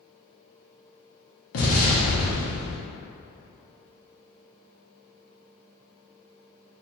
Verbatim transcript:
(no speech)